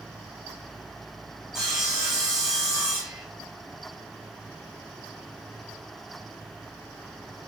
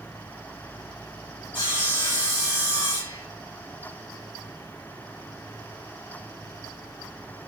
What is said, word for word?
(no speech)